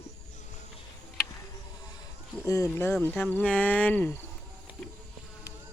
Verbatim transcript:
อื่นเริ่มทำงาน